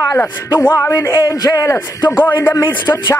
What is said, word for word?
the warring angel to go in the midst to charge.